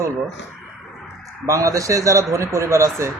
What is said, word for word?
বলবো বাংলাদেশে যারা ধনী পরিবার আছে